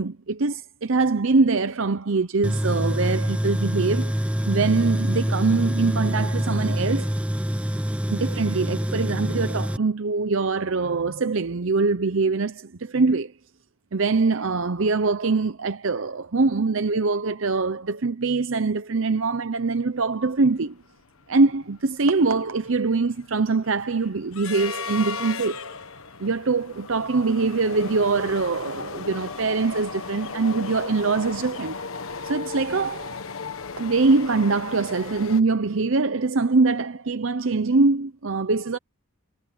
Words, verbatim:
It is it has been there from ages, uh, where people behave when they come in contact with someone else differently. Like for example, you're talking to your uh, sibling, you will behave in a s- different way. When uh, we are working at uh, home, then we work at a different pace and different environment, and then you talk differently. And the same work, if you're doing from some cafe, you be- behaves in different way. Your to- talking behavior with your uh, you know parents is different, and with your in-laws is different. So it's like a way you conduct yourself, and your behavior, it is something that keep on changing uh, basis